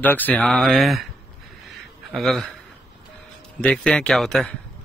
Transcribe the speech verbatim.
Ducks यहाँ आए हैं, अगर देखते हैं क्या होता है।